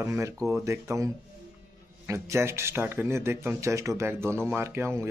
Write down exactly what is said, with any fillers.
मेरे को देखता हूँ चेस्ट स्टार्ट करनी है, देखता हूँ चेस्ट और बैक दोनों मार के आऊँ।